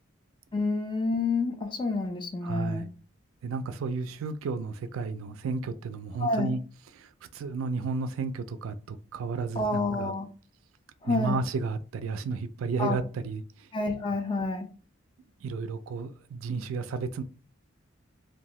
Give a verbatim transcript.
うーん、あ、そうなんですね。はい。で、なんかそういう宗教の世界の選挙ってのもほんとに、はい。普通の日本の選挙とかと変わらあず、なんか、あ、根回はい。しがあったり、足の引っ張り合いがああ、ったりはいはいはい。色々こう、人種や差別